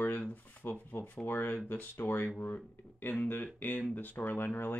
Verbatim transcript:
for for, for the story in the in the storyline really.